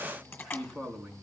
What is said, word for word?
key following.